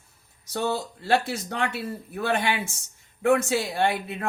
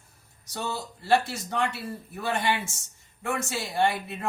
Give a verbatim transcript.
So luck is not in your hands. Don't say I did not